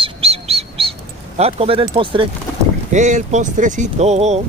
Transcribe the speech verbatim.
A comer el postre, el postrecito.